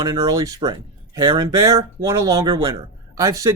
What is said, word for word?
in early spring. Hare and Bear want a longer winter. I've said